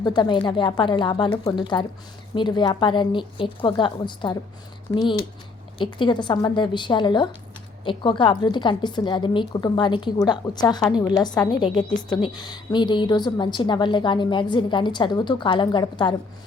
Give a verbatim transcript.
అద్భుతమైన వ్యాపార లాభాలు పొందుతారు. మీరు వ్యాపారాన్ని ఎక్కువగా ఉంచుతారు. మీ వ్యక్తిగత సంబంధ విషయాలలో ఎక్కువగా అభివృద్ధి కనిపిస్తుంది. అది మీ కుటుంబానికి కూడా ఉత్సాహాన్ని ఉల్లాసాన్ని రేగెత్తిస్తుంది. మీరు ఈరోజు మంచి నవళ్ళు కానీ మ్యాగజైన్ కానీ చదువుతూ కాలం గడుపుతారు.